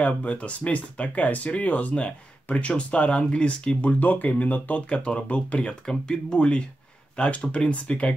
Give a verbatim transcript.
это смесь-то такая серьезная. Причем старый английский бульдог именно тот, который был предком питбулей. Так что, в принципе, как